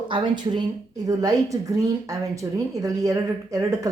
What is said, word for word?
ಅವೆಂಚುರಿನ್, ಇದು light green ಅವೆಂಚುರಿನ್. ಇದರಲ್ಲಿ ಎರಡು ಎರಡು ಕಲರ್